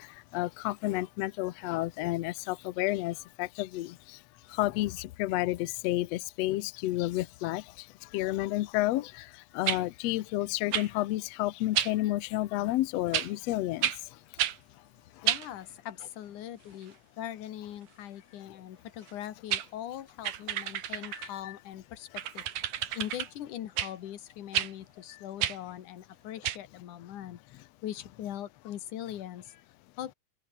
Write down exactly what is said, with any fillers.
uh, complement mental health and uh, self awareness effectively. Hobbies provided a safe space to uh, reflect, experiment, and grow. Uh, do you feel certain hobbies help maintain emotional balance or resilience? Yes, absolutely. Gardening, hiking, and photography all help me maintain calm and perspective. Engaging in hobbies remind me to slow down and appreciate the moment, which build resilience.